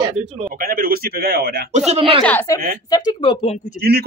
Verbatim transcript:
O kanya be go stipe ga ya oda. O se be ma. Septic be opon kuchi.